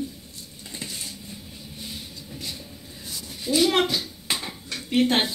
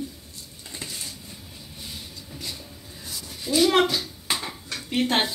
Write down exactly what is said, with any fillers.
Uma pita